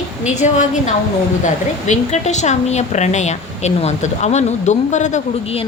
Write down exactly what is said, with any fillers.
ನಿಜವಾಗಿ ನಾವು ನೋಡುವುದಾದರೆ ವೆಂಕಟಸ್ವಾಮಿಯ ಪ್ರಣಯ ಎನ್ನುವಂಥದ್ದು, ಅವನು ದೊಂಬರದ ಹುಡುಗಿಯನ್ನು